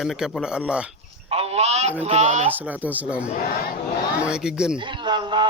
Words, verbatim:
kenn képp la Allah yonent bi alayhi salaatu wasalaam mooy ki gën